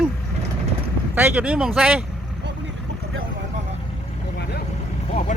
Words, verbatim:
ใส่จุดนี้มองใส่